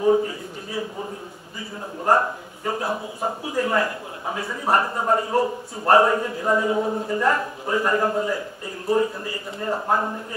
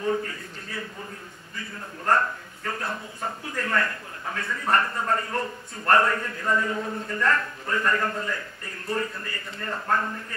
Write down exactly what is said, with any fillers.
Board के engineer board के बीच में बोला, क्योंकि हमको सब कुछ देखना है। हमेशा नहीं भारतीय जनता पार्टी के लोग सिर्फ वाई वाई के ढेला लेकर वो निकल जाए और ये कार्यक्रम कर ले, लेकिन दो एक करने का अपमान होने के